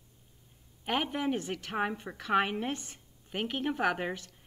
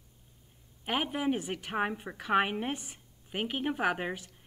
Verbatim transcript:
Advent is a time for kindness, thinking of others,